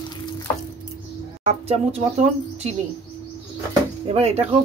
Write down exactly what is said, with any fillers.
Half চামচ মতন চিনি। এবার এটাকেও